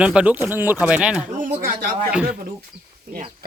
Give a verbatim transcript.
โดนปลาดุกตัวนึงมุดเข้าไปแน่น่ะลุงบ่กล้าจับจับด้วยปลาดุกเนี่ย